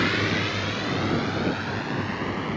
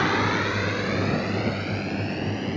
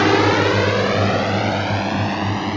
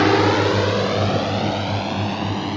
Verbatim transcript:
(no speech)